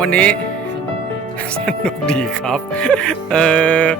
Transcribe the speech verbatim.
วันนี้สนุกดีครับเออ